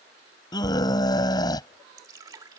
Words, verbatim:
Ugh.